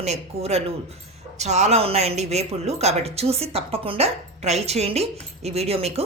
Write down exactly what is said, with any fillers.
కూరలు చాలా ఉన్నాయండి వేపుళ్ళు. కాబట్టి చూసి తప్పకుండా ట్రై చేయండి. ఈ వీడియో మీకు